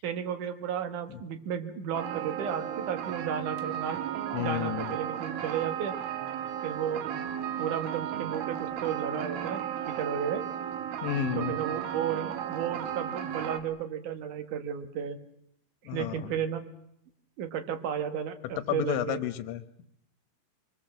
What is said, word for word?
सैनिक वगैरह पूरा है ना बीच में ब्लॉक कर देते हैं आग से, ताकि वो जा ना सके, ना जा ना सके, लेकिन फिर चले जाते हैं। फिर वो पूरा मतलब उसके मुंह पे कुछ तो लगा रहता है कीचड़ वगैरह, तो फिर वो वो वो उसका बलरामदेव का बेटा लड़ाई कर रहे होते हैं, लेकिन हाँ फिर है ना कटप्पा आ जाता है ना, कटप्पा भी तो जाता है बीच में।